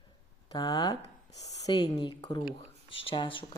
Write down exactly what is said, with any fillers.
Так, синій круг. Ще шукаємо.